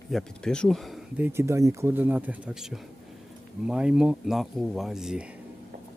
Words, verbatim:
Я підпишу деякі дані координати, так що маємо на увазі.